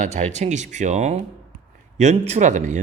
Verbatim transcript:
잘 챙기십시오. 연출하다는